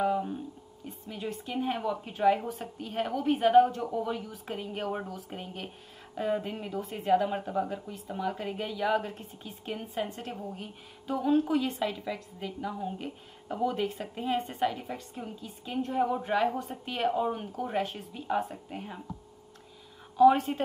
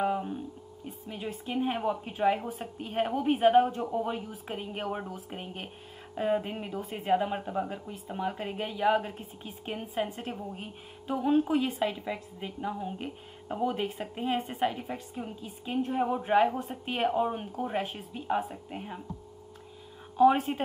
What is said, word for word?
इसमें जो स्किन है वो आपकी ड्राई हो सकती है। वो भी ज़्यादा जो ओवर यूज़ करेंगे, ओवर डोज करेंगे, दिन में दो से ज़्यादा मरतबा अगर कोई इस्तेमाल करेगा, या अगर किसी की स्किन सेंसिटिव होगी तो उनको ये साइड इफ़ेक्ट्स देखना होंगे, वो देख सकते हैं ऐसे साइड इफ़ेक्ट्स कि उनकी स्किन जो है वो ड्राई हो सकती है और उनको रैशेस भी आ सकते हैं। और इसी तरह